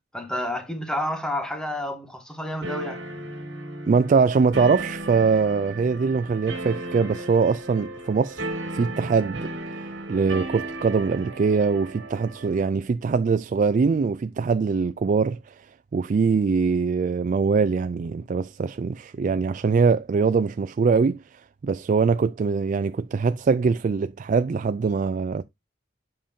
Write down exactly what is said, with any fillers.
فانت اكيد بتلعبها مثلا على حاجه مخصصه جامد قوي يعني. ما انت عشان ما تعرفش، فهي دي اللي مخليك فاكر كده. بس هو اصلا في مصر في اتحاد لكرة القدم الأمريكية، وفي اتحاد ص- يعني في اتحاد للصغيرين وفي اتحاد للكبار، وفي موال. يعني انت بس عشان مش يعني عشان هي رياضة مش مشهورة قوي. بس هو انا كنت يعني كنت هتسجل في الاتحاد لحد ما